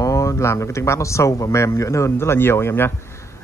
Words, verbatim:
nó làm cho cái tiếng bass nó sâu và mềm nhuyễn hơn rất là nhiều anh em nhá.